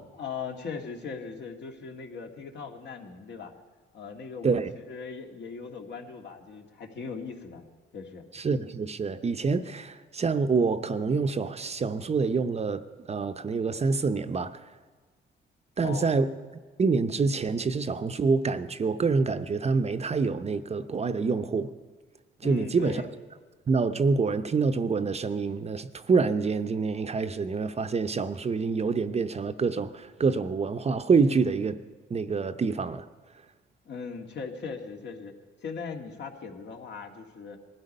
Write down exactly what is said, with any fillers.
呃，确实确实是，就是那个 TikTok 难民，对吧？呃，那个我其对。实也也有所关注吧，就是还挺有意思的，确实。是是是，以前像我可能用小小红书的用了呃，可能有个三四年吧，但在哦，今年之前，其实小红书我感觉，我个人感觉它没太有那个国外的用户，就你嗯，基本上对，看到中国人，听到中国人的声音，但是突然间今年一开始，你会发现小红书已经有点变成了各种各种文化汇聚的一个那个地方了。嗯，确确实确实，现在你刷帖子的话，就是